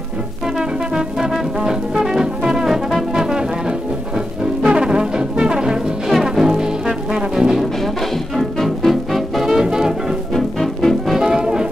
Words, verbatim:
(no speech)